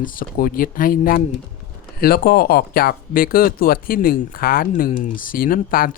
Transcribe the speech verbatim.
สกรูยึดให้แน่นแล้วก็ออกจากเบรกเกอร์ตัวที่หนึ่งขาหนึ่งสีน้ำตาล